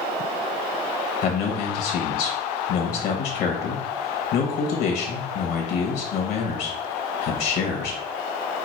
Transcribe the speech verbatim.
have no antecedents, no established character, no cultivation, no ideas, no manners, have shares.